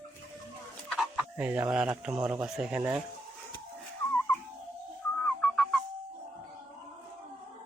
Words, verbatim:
এই যে আবার আর একটা মোরগ আছে এখানে।